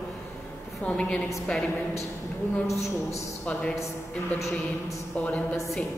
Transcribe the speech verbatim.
performing an experiment, do not throw solids in the drains or in the sink.